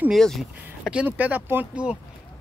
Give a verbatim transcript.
mesmo, gente. Aqui no pé da ponte do,